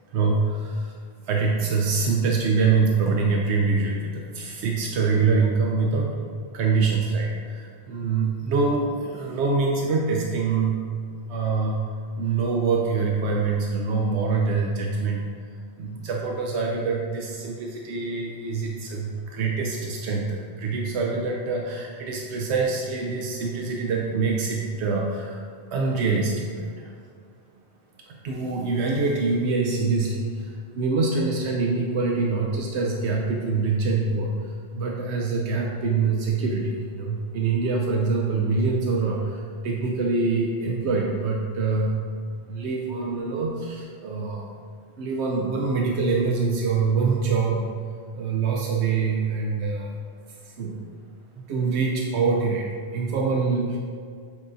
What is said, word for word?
You know, at its uh, simplest, U B I means providing every individual with a fixed regular income without conditions, right? Mm, no, no means you know testing, uh, no work requirements, no moral ju- judgment. Supporters argue that this simplicity is its greatest strength. Critics argue that uh, it is precisely this simplicity that makes it uh, unrealistic. Right? To evaluate U B I seriously, we must understand inequality not just as gap between rich and poor, but as a gap in security. You know, in India, for example, millions are uh, technically employed, but uh, live on you know uh, live on one medical emergency or one job uh, loss away, and uh, f- to reach poverty rate. Informal